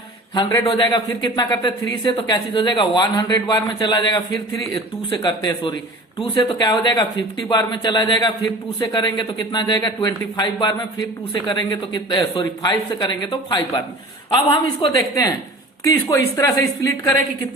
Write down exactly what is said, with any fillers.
Hundred हो जाएगा, फिर कितना करते हैं थ्री से, तो क्या चीज हो जाएगा वन हंड्रेड बार में चला जाएगा, फिर थ्री टू से करते हैं सॉरी टू से तो क्या हो जाएगा फिफ्टी बार में चला जाएगा, फिर टू से करेंगे तो कितना जाएगा ट्वेंटी फाइव बार में, फिर टू से करेंगे तो कितना सॉरी फाइव से करेंगे तो फाइव बार में। अब हम इसको देखते हैं कि इसको इस तरह से स्प्लिट करें कि कितना